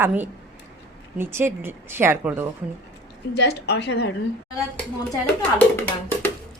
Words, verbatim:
আমি নিচে শেয়ার করে দেবো ওখানে। জাস্ট অসাধারণ। মন চাইলে তো আলু কপি বানাবো।